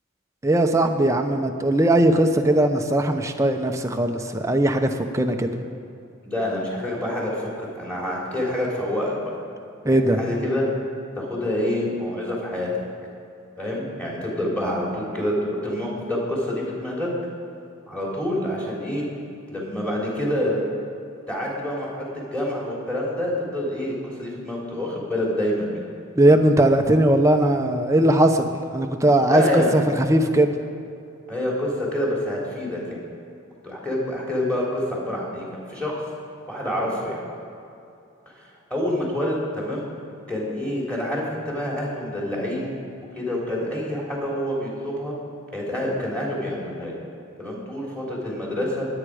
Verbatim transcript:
ايه يا صاحبي يا عم، ما تقول لي اي قصة كده. انا الصراحة مش طايق نفسي خالص، اي حاجة تفكنا كده. ده انا مش هحكي لك بقى حاجه تفكك، انا هحكي لك حاجه تفوقك بقى. ايه ده؟ حاجه كده تاخدها ايه موعظه في حياتك. فاهم؟ يعني تفضل بقى على طول كده تحط الموقف ده القصه دي في دماغك على طول، عشان ايه؟ لما بعد كده تعدي بقى مرحله الجامعه والكلام ده، تفضل ايه القصه دي في دماغك، تبقى واخد بالك دايما منها. ده يا ابني انت قلقتني والله. انا ايه اللي حصل؟ انا كنت عايز لا قصة في يعني الخفيف كده. هي قصه كده بس هتفيدك يعني. كنت احكي لك احكي لك بقى القصه عباره عن ايه. كان في شخص واحد اعرفه يعني، اول ما اتولد تمام، كان ايه كان عارف انت بقى اهله مدلعينه وكده، وكان اي حاجه هو بيطلبها كانت أهل كان اهله بيعملوها له. تمام، طول فتره المدرسه